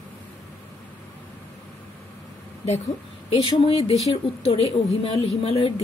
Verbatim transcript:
দেখো এই সময়ে দেশের উত্তরে ও হিমালয়ের